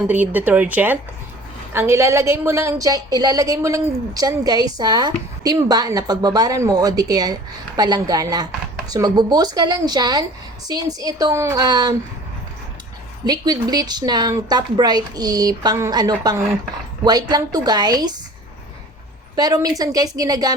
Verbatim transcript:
laundry detergent. Ang ilalagay mo lang dyan, ilalagay mo lang dyan guys sa timba na pagbabaran mo o di kaya palanggana. So magbubuhos ka lang dyan. Since itong uh, liquid bleach ng Top Bright i pang ano pang white lang to guys. Pero minsan guys ginagamit